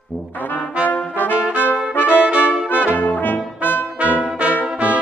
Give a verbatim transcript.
(no speech)